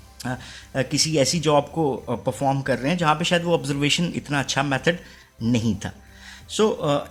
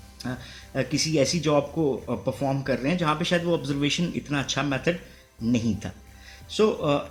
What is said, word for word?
किसी ऐसी जॉब को परफॉर्म कर रहे हैं जहाँ पे शायद वो ऑब्जर्वेशन इतना अच्छा मेथड नहीं था। सो so,